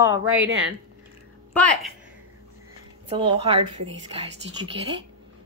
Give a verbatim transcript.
all right in. But it's a little hard for these guys. Did you get it?